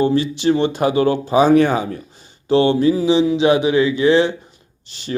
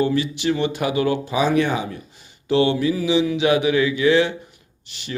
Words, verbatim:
믿지 못하도록 방해하며 또 믿는 자들에게